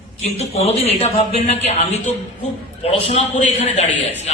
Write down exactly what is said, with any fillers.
কিন্তু কোনোদিন এটা ভাববেন না কি আমি তো খুব পড়াশোনা করে এখানে দাঁড়িয়ে আছি।